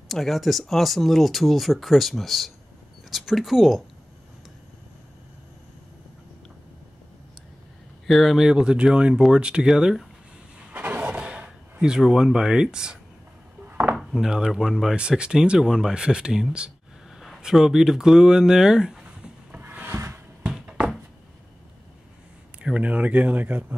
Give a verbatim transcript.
I got this awesome little tool for Christmas. It's pretty cool. Here I'm able to join boards together. These were one by eights. Now they're one by sixteens or one by fifteens. Throw a bead of glue in there. Every now and again I got my